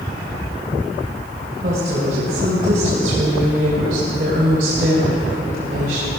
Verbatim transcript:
Plus, to take some distance from your neighbors and their own standard of nation.